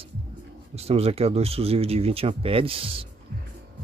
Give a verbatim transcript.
Nós temos aqui a dois fusíveis de vinte amperes.